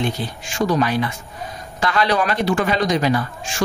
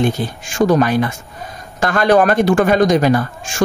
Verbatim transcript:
লিখে শুধু মাইনাস, তাহলেও আমাকে দুটো ভ্যালু দেবে না।